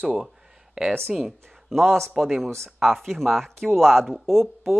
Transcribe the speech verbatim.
É assim, nós podemos afirmar que o lado oposto